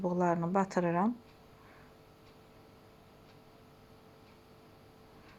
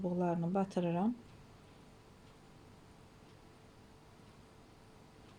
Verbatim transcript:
çubuqlarını batırıram.